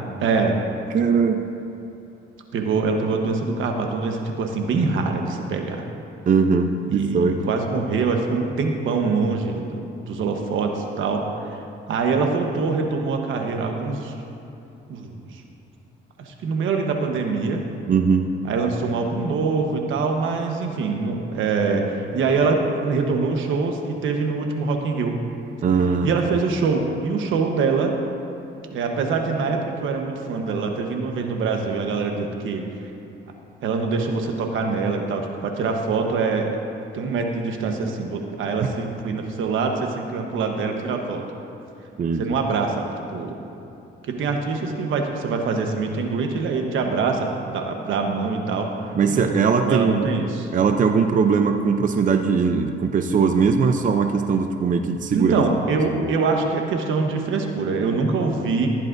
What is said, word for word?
É. Pegou, ela pegou a doença do cavalo, uma doença tipo assim, bem rara de se pegar. Uhum, e foi. Quase morreu, ela ficou um tempão longe dos holofotes e tal. Aí ela voltou, retomou a carreira alguns, acho que no meio ali da pandemia. Uhum. Aí lançou um álbum novo e tal, mas enfim. É, e aí ela retomou os shows que teve no último Rock in Rio. Uhum. E ela fez o show. E o show dela, é, apesar de na época que eu era muito fã dela, ela teve uma vez no Brasil, a galera dizendo que ela não deixa você tocar nela e tal, tipo, pra tirar foto é tem um metro de distância assim, aí ela se inclina pro seu lado, você se inclina pro lado dela e tira a foto. Sim. Você não abraça, tipo, porque tem artistas que vai, tipo, você vai fazer esse meet and greet e aí te abraça, dá, dá a mão e tal. Mas se ela tem, ela, tem isso. ela tem algum problema com proximidade de, com pessoas mesmo ou é só uma questão do tipo meio que de segurança? Então, eu, eu acho que é questão de frescura. Eu nunca ouvi